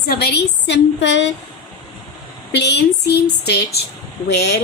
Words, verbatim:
It's a very simple plain seam stitch where